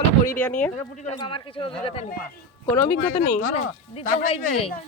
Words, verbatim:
বড়ি দেয়া নিয়ে আমার কিছু অভিজ্ঞতা নেই। কোনো অভিজ্ঞতা নেই?